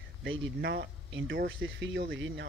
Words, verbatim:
They did not endorse this video. They did not